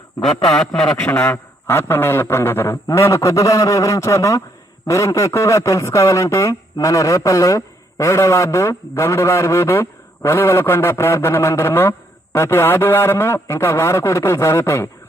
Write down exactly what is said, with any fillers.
గొప్ప ఆత్మరక్షణ, ఆత్మమేళ పొందుదురు. నేను కొద్దిగానే వివరించాను. మీరు ఇంకా ఎక్కువగా తెలుసుకోవాలంటే మన రేపల్లె ఏడవ వార్డు గమిడివారి వీధి ఒలివలకొండ ప్రార్థన మందిరము ప్రతి ఆదివారము ఇంకా వార కూడికలు జరుగుతాయి.